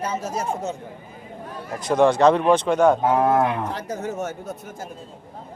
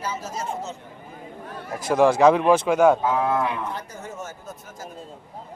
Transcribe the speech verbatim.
দাম যাচ্ছে একশো দশ। একশো দশ। গাভীর বয়স কয় দাঁত? চার দাঁত হলো ভাই, দুধ ছিল চার দাঁত।